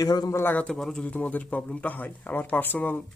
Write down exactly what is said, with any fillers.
এইভাবে তোমরা লাগাতে পারো যদি তোমাদের প্রবলেমটা হয়। আমার পার্সোনাল